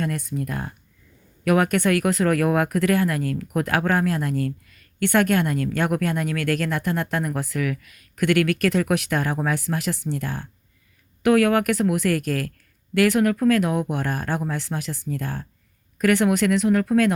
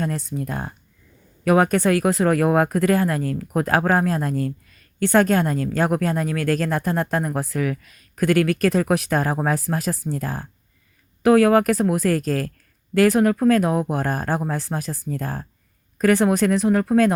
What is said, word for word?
전했습니다. 여호와께서 이것으로 여호와 그들의 하나님 곧 아브라함의 하나님, 이삭의 하나님, 야곱의 하나님이 내게 나타났다는 것을 그들이 믿게 될 것이다 라고 말씀하셨습니다. 또 여호와께서 모세에게 내 손을 품에 넣어 보아라 라고 말씀하셨습니다. 그래서 모세는 손을 품에 넣어